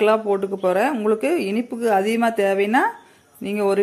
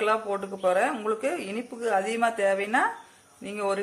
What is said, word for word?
போட்டுக்க போறேன். உங்களுக்கு இனிப்புக்கு அதிகமா தேவைன்னா நீங்க ஒரு